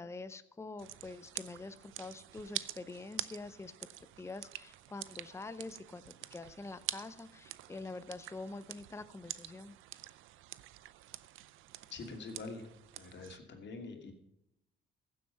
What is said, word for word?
Agradezco pues que me hayas contado tus experiencias y expectativas cuando sales y cuando te quedas en la casa. Eh, la verdad estuvo muy bonita la conversación. Sí, pienso igual, agradezco también y, y